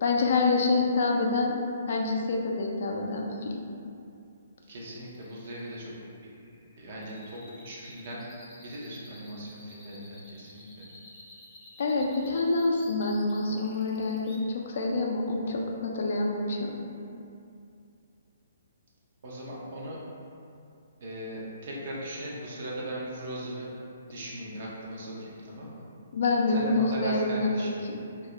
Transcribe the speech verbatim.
Bence her yaşa hitap eden, her cinsiyete de hitap eden bir film. Kesinlikle Buz Devri de çok yani top üç filmden biridir animasyon filmlerinden kesinlikle. Evet, bir tane daha aslında animasyon vardı. Herkesin çok sevdiği ama onu çok hatırlayamıyorum şu an. O zaman onu eee, tekrar düşünelim. Bu sırada ben bir Frozen'ı düşüneyim, bir aklıma sokayım, tamam mı? Ben de Sen de bir Buz Devri'ne Madagaskar'ı düşün. bakayım.